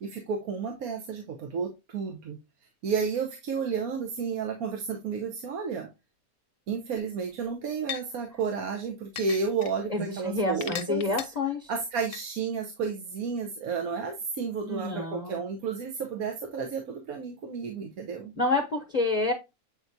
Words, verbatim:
E ficou com uma peça de roupa, doou tudo. E aí eu fiquei olhando, assim, ela conversando comigo, eu disse: "Olha, infelizmente eu não tenho essa coragem, porque eu olho para Existem aquelas reações e roupas, reações. as caixinhas, coisinhas, hã, não é assim, vou doar para qualquer Não. um, inclusive se eu pudesse eu trazia tudo para mim comigo, entendeu?". Não é porque é